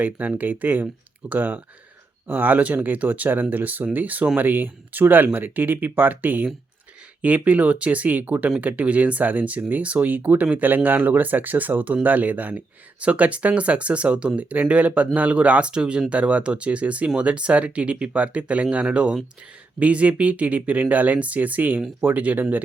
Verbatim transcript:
ప్రయత్నానికైతే ఒక ఆలోచనకైతే వచ్చారని తెలుస్తుంది. సో మరి చూడాలి, మరి టీడీపీ పార్టీ ఏపీలో వచ్చేసి కూటమి కట్టి విజయం సాధించింది. సో ఈ కూటమి తెలంగాణలో కూడా సక్సెస్ అవుతుందా లేదా అని. సో ఖచ్చితంగా సక్సెస్ అవుతుంది. రెండు వేల పద్నాలుగు రాష్ట్ర విభజన తర్వాత వచ్చేసేసి మొదటిసారి టీడీపీ పార్టీ తెలంగాణలో బీజేపీ టీడీపీ రెండు అలయన్స్ చేసి పోటీ చేయడం జరిగింది.